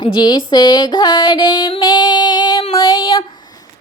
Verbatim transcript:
जिस घर में मैया